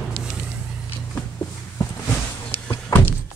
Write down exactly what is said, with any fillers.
(no speech)